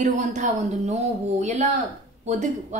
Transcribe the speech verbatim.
ಇರುವಂತಹ ಒಂದು ನೋವು ಎಲ್ಲ ಒದಗಿ